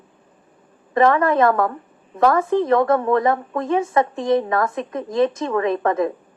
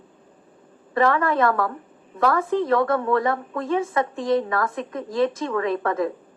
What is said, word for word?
பிராணாயாமம் வாசி யோகம் மூலம் உயிர் சக்தியை நாசிக்கு ஏற்றி உழைப்பது.